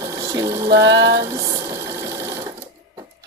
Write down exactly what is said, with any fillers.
She loves